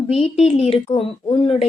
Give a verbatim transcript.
வீட்டிலிருக்கும் உன்னுடைய